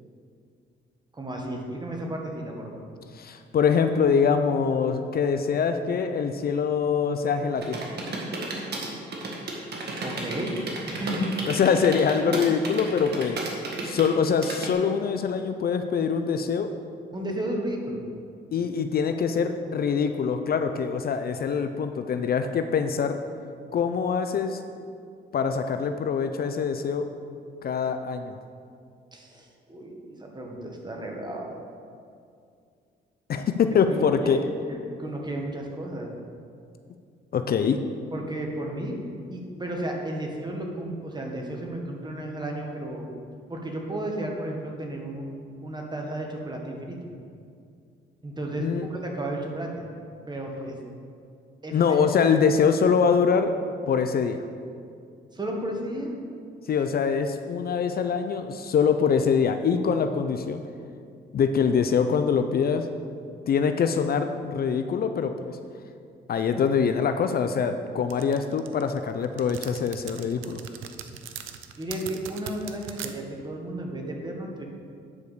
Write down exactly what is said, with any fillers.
¿Cómo así? Explícame esa partecita, por favor. Por ejemplo, digamos que deseas que el cielo sea gelatino. Ok. O sea, sería algo ridículo, pero pues, solo, o sea, solo una vez al año puedes pedir un deseo. Un deseo de un ridículo. Y, y tiene que ser ridículo, claro que, o sea, ese es el punto. Tendrías que pensar cómo haces para sacarle provecho a ese deseo cada año. Uy, esa pregunta está regada. ¿Por qué? Porque uno quiere muchas cosas. Ok. Porque por mí, y, pero o sea, el deseo, lo, o sea, el deseo se me cumple una vez al año, pero porque yo puedo desear, por ejemplo, tener un, una taza de chocolate infinito. Entonces nunca se acaba el chocolate, pero pues... No, o sea, el deseo solo va a durar por ese día. ¿Solo por ese día? Sí, o sea, es una vez al año solo por ese día y con la condición de que el deseo cuando lo pidas tiene que sonar ridículo, pero pues ahí es donde viene la cosa, o sea, ¿cómo harías tú para sacarle provecho a ese deseo ridículo? Miren, una vez al año sería que todo el mundo en vez de vernos